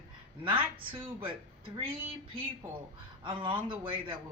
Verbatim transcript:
not two, but three people along the way that will